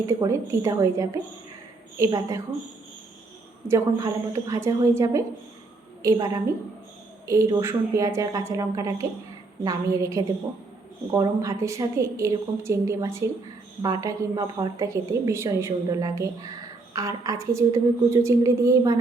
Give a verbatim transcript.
এতে করে তিতা হয়ে যাবে। এবার দেখো যখন ভালো মতো ভাজা হয়ে যাবে, এবার আমি এই রসুন পেঁয়াজ আর কাঁচা লঙ্কাটাকে নামিয়ে রেখে দেব। গরম ভাতের সাথে এরকম চিংড়ি মাছের বাটা কিংবা ভর্তা খেতে ভীষণই সুন্দর লাগে। আর আজকে যেহেতু আমি কুচো চিংড়ি দিয়েই বানাবো,